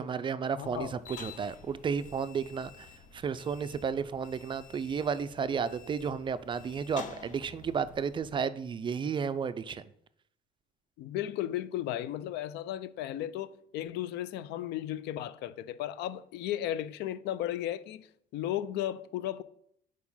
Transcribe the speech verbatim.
हमारे लिए हमारा फ़ोन ही सब कुछ होता है। उठते ही फ़ोन देखना, फिर सोने से पहले फ़ोन देखना, तो ये वाली सारी आदतें जो हमने अपना दी हैं, जो आप एडिक्शन की बात कर रहे थे, शायद यही है वो एडिक्शन। बिल्कुल बिल्कुल भाई, मतलब ऐसा था कि पहले तो एक दूसरे से हम मिलजुल के बात करते थे, पर अब ये एडिक्शन इतना बढ़ गया है कि लोग पूरा